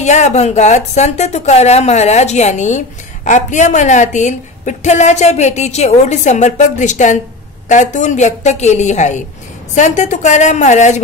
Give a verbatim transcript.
या अभंगात संत तुकाराम महाराज यांनी आपल्या मनातील विठ्ठलाच्या भेटीची ओढ समर्पक दृष्टांतातून व्यक्त केली आहे। संत तुकाराम महाराज